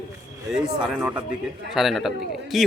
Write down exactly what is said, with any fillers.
এই সাড়ে নটার দিকে। সাড়ে নটার দিকে কি